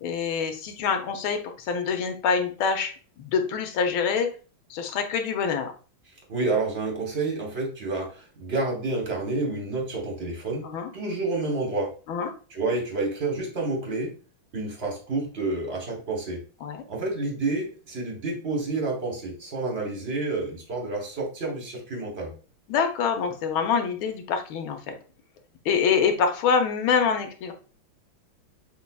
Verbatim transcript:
et si tu as un conseil pour que ça ne devienne pas une tâche de plus à gérer, ce serait que du bonheur. Oui, alors j'ai un conseil, en fait, tu vas garder un carnet ou une note sur ton téléphone, Mmh mh. toujours au même endroit. Mmh. Tu vois? Et tu vas écrire juste un mot-clé, une phrase courte, heu, à chaque pensée. Ouais. En fait, l'idée, c'est de déposer la pensée sans l'analyser, heu, histoire de la sortir du circuit mental. D'accord, donc c'est vraiment l'idée du parking, en fait et et et parfois, même en écrivant